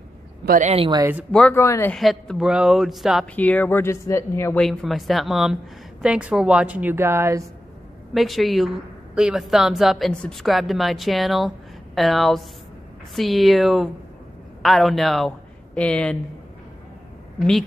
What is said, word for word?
But anyways, we're going to hit the road, stop here. We're just sitting here waiting for my stepmom. Thanks for watching, you guys. Make sure you leave a thumbs up and subscribe to my channel. And I'll see you, I don't know, in Miko.